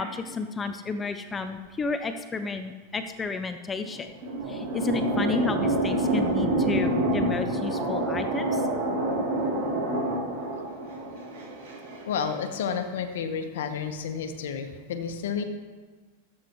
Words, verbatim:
Objects sometimes emerge from pure experiment, experimentation. Isn't it funny how mistakes can lead to the most useful items? Well, it's one of my favorite patterns in history. Penicillin